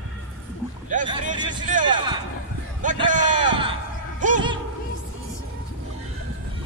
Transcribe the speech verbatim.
Для встречи слева. Нога!